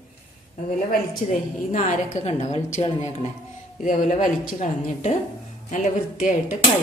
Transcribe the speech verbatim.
അതുപോലെ വലിച്ചതേ ഈ നാരൊക്കെ കണ്ടോ വലിച്ചു കളഞ്ഞേക്കണേ. ഇതേപോലെ വലിച്ചു കളഞ്ഞിട്ട് നല്ല വൃത്തിയായിട്ട് കഴുകി